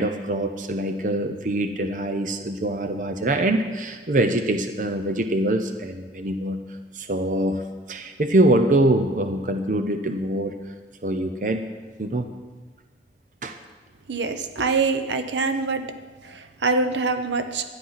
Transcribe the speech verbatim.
of crops like uh, wheat, rice, jowar, bajra, and vegetables, uh, vegetables, and many more. So, if you want to uh, conclude it more, so you can, you know. Yes, I I can, but I don't have much